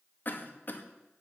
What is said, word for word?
(no speech)